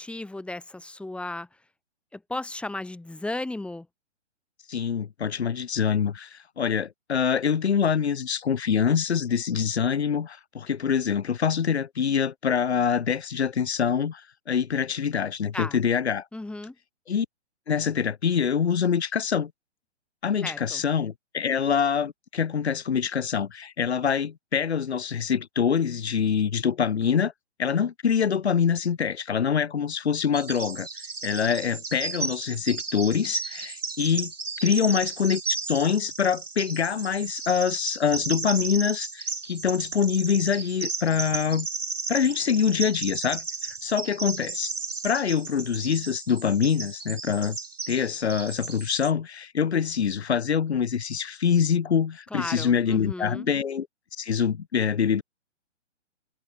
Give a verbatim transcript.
motivo dessa sua eu posso chamar de desânimo? Sim, pode chamar de desânimo. Olha, hã, eu tenho lá minhas desconfianças desse desânimo, porque, por exemplo, eu faço terapia pra déficit de atenção e hiperatividade, né, que é o Tá. TDAH. Uhum. E nessa terapia eu uso a medicação. A Certo. medicação, ela o que acontece com a medicação? Ela vai pega os nossos receptores de de dopamina, ela não cria dopamina sintética, ela não é como se fosse uma droga, ela, eh, pega os nossos receptores e criam mais conexões pra pegar mais as as dopaminas que estão disponíveis ali pra pra gente seguir o dia a dia, sabe. Só o que acontece, pra eu produzir essas dopaminas, né, pra ter essa essa produção, eu preciso fazer algum exercício físico, preciso me Claro. alimentar Uhum. bem, preciso, eh, beber